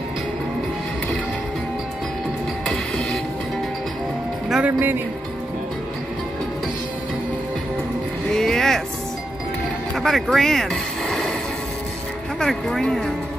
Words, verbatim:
Another mini. Yes. How about a grand? How about a grand?